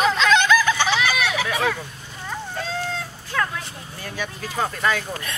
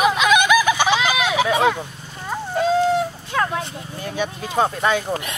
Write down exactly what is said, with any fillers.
Đây ơi con. Miệng nhặt bị chọc bị đai con.